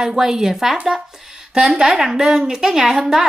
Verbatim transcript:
quay về Pháp đó. Thì anh kể rằng đơn cái ngày hôm đó